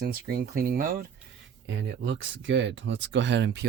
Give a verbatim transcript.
in screen cleaning mode, and it looks good. Let's go ahead and peel